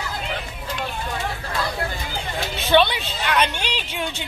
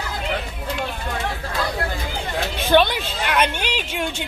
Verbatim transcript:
Promise, I need you to